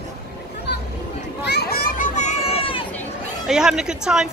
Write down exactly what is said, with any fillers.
Are you having a good time?